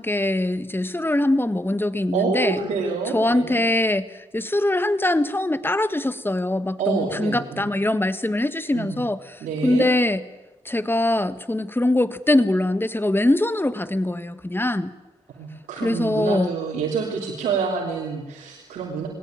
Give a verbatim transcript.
게 이제 술을 한 번 먹은 적이 어 있는데 그래요? 네. 저한테 이제 술을 한 잔 처음에 따라 주셨어요. 막 "너무 어 반갑다." 네네. 막 이런 말씀을 해 음 주시면서. 네. 근데 제가 저는 그런 걸 그때는 몰랐는데 제가 왼손으로 받은 거예요 그냥. 그런 그래서 문화도 예절도 지켜야 하는 그런 문화